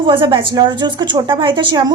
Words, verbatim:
was a bachelor, जो उसका छोटा भाई था श्यामू